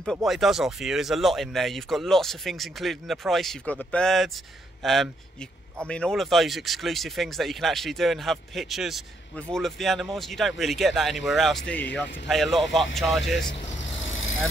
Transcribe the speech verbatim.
But what it does offer you is a lot in there. You've got lots of things included in the price. You've got the birds, um, you, I mean all of those exclusive things that you can actually do and have pictures with all of the animals. You don't really get that anywhere else, do you? You have to pay a lot of upcharges.